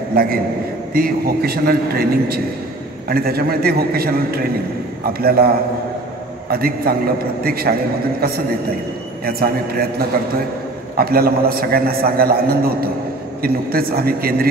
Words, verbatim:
लागेल ती व्होकेशनल ट्रेनिंगची आहे आणि त्याच्यामुळे ते व्होकेशनल ट्रेनिंग आपल्याला अधिक चांगलं प्रत्येक शाळेमधून कसं देता येईल याचा आम्ही प्रयत्न करतो आहे. आपल्याला मला सगळ्यांना सांगायला आनंद होतो की नुकतेच आम्ही केंद्रीय